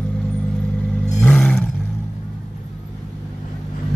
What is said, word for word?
(no speech)